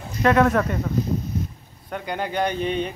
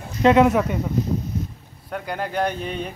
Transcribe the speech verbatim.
क्या कहना चाहते हैं सर? सर कहना क्या है, ये